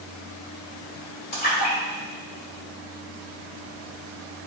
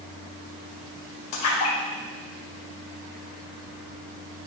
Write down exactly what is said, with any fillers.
(no speech)